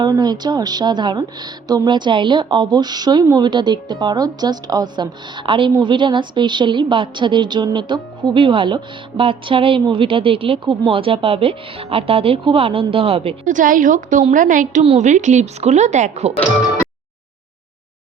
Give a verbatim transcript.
দারুণ হয়েছে, অসাধারণ। তোমরা চাইলে অবশ্যই মুভিটা দেখতে পারো, জাস্ট অসাম। আর এই মুভিটা না স্পেশালি বাচ্চাদের জন্য তো খুবই ভালো, বাচ্চারা এই মুভিটা দেখলে খুব মজা পাবে আর তাদের খুব আনন্দ হবে। তো যাই হোক, তোমরা না একটু মুভির ক্লিপসগুলো দেখো।